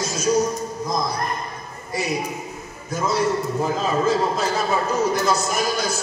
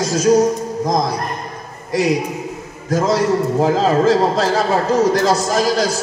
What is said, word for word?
nine, eight, Deroy Walar, River by number two de Los Angeles.